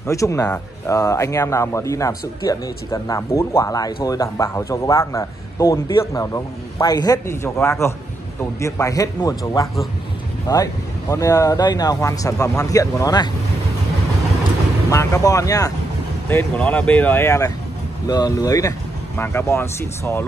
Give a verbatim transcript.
Nói chung là uh, anh em nào mà đi làm sự kiện thì chỉ cần làm bốn quả này thôi, đảm bảo cho các bác là tôn tiếc nào nó bay hết đi cho các bác rồi, tôn tiếc bay hết luôn cho các bác rồi. Đấy, còn uh, đây là hoàn sản phẩm hoàn thiện của nó này, màng carbon nhá, tên của nó là bê rờ e này, lưới này, màng carbon xịn sò luôn.